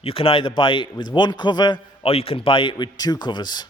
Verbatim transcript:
You can either buy it with one cover or you can buy it with two covers.